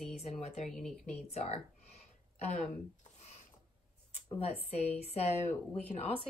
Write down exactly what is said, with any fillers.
and what their unique needs are. Um, let's see. So we can also